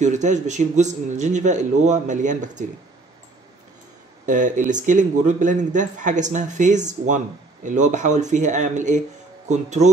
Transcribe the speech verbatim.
كيوريتاج بشيل جزء من الجنجفه اللي هو مليان بكتيريا. آه السكيلنج والروت بلاننج ده في حاجه اسمها فيز واحد اللي هو بحاول فيها اعمل ايه؟ كنترول